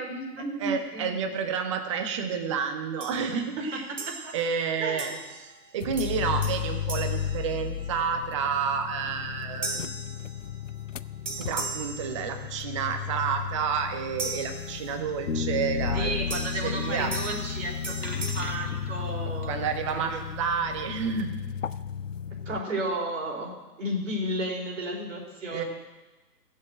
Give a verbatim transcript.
è, è il mio programma trash dell'anno. e, e quindi lì no, vedi un po' la differenza tra, eh, tra appunto la cucina salata e, e la cucina dolce. La sì, quando devono fare i dolci è proprio il panico. Quando arriva Massari è proprio il villain della situazione.